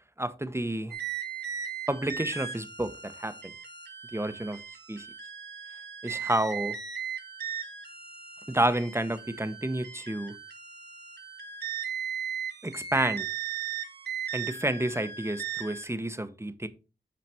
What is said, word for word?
after the publication of his book that happened, The Origin of Species, is how Darwin kind of he continued to expand and defend his ideas through a series of detailed